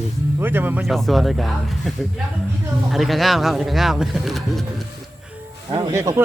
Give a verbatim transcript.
เฮ้ยจะมันมาหยอกส่วนด้วยกันอันนี้ก็งามครับอันนี้ก็งามโอเคขอบคุณ